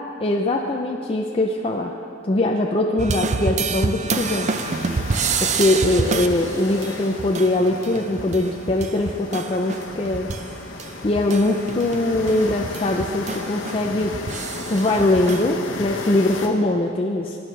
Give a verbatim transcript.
É exatamente isso que eu ia te falar. Tu viaja para outro lugar, tu viaja para onde tu quiser. Porque eu, eu, o livro tem um poder, a leitura tem um poder de teletransportar para onde tu quer. E é muito engraçado, assim, tu consegue, tu vai lendo, né? Se o livro for bom, né? Tem isso.